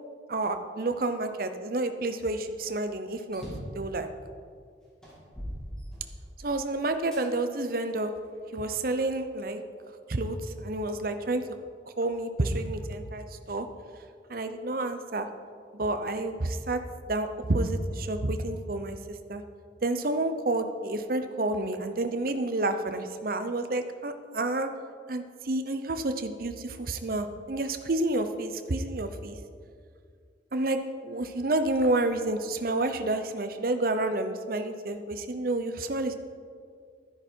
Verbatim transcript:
Our local market is not a place where you should be smiling. If not, they will like. So I was in the market and there was this vendor. He was selling like clothes and he was like trying to call me, persuade me to enter his store. And I did not answer. But I sat down opposite the shop waiting for my sister. Then someone called me, a friend called me, and then they made me laugh and I smiled. And I was like, uh uh, auntie, and you have such a beautiful smile. And you're squeezing your face, squeezing your face. I'm like, well, if you not give me one reason to smile, why should I smile? Should I go around and be smiling to everybody? Say, no, your smile is